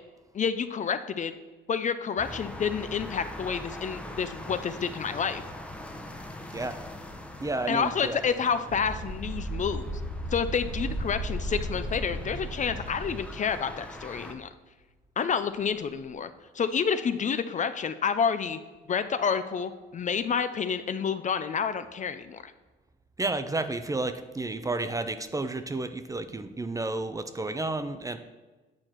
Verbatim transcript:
yeah, you corrected it, but your correction didn't impact the way this in this what this did to my life. Yeah, yeah. I and mean, also, yeah. it's it's how fast news moves. So if they do the correction six months later, there's a chance I don't even care about that story anymore. I'm not looking into it anymore. So even if you do the correction, I've already read the article, made my opinion, and moved on, and now I don't care anymore. Yeah, exactly. You feel like you know, you've already had the exposure to it. You feel like you you know what's going on, and